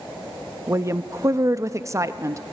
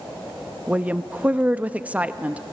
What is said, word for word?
william quivered with excitement.